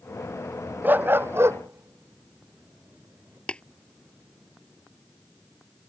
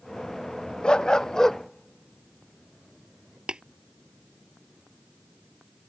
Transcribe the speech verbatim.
(no speech)